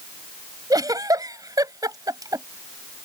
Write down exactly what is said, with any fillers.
(no speech)